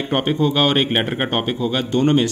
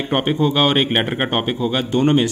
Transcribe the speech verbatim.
topic होगा और एक लेटर का टॉपिक होगा, दोनों में